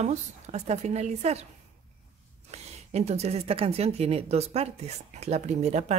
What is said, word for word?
Vamos hasta finalizar. Entonces esta canción tiene dos partes. La primera parte